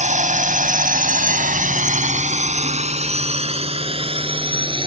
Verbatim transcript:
(no speech)